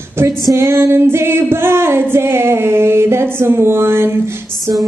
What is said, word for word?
Pretending day by day that someone, someone